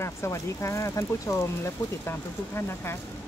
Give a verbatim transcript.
สวัสดีค่ะท่านผู้ชมและผู้ติดตามทุกๆท่านนะคะ